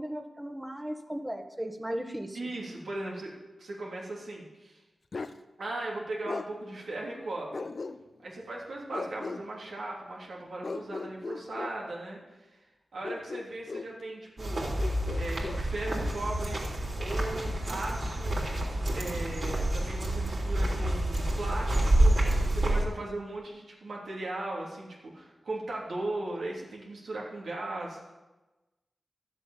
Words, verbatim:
vai ficando mais complexo, é isso, mais difícil. Isso, por exemplo, você, você começa assim, ah, eu vou pegar um pouco de ferro e cobre. Aí você faz coisas básicas, ah, fazer uma chapa, uma chapa parafusada reforçada, né? A hora que você vê, você já tem, tipo, é, ferro, cobre, ouro, aço, é, também você mistura com plástico, você começa a fazer um monte de, tipo, material, assim, tipo, computador, aí você tem que misturar com gás.